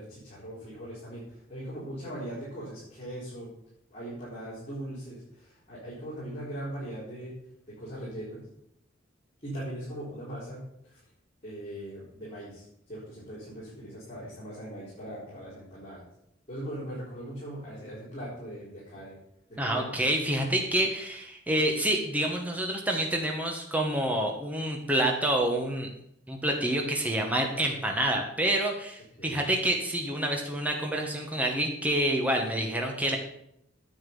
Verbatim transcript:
chicharrón, frijoles también. Hay como mucha variedad de cosas, queso, hay empanadas dulces, hay, hay como también una gran variedad de, de cosas rellenas. Y también es como una masa eh, de maíz, ¿cierto? Siempre, siempre se utiliza esta, esta masa de maíz para, para las empanadas. Entonces, bueno, me recuerdo mucho a ese, a ese plato de, de acá de, de Ah, ok, Colombia. fíjate que eh, sí, digamos, nosotros también tenemos como un plato o un, un platillo que se llama empanada, pero Ok. fíjate que sí, yo una vez tuve una conversación con alguien que igual me dijeron que